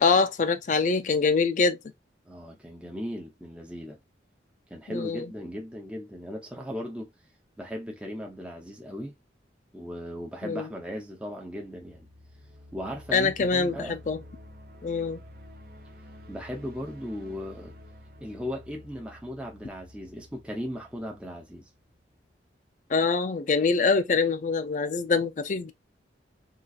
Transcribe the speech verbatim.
اه اتفرجت عليه كان جميل جدا. اه كان جميل من لذيذة. كان حلو مم. جدا جدا جدا. يعني انا بصراحة برضو بحب كريم عبد العزيز قوي، و- وبحب مم. احمد عز طبعا جدا يعني. وعارفة انا مين كمان كمان بقى؟ بحبه. مم. بحب برضو آه، اللي هو ابن محمود عبد العزيز، اسمه كريم محمود عبد العزيز. اه جميل قوي كريم محمود عبد العزيز، دمه خفيف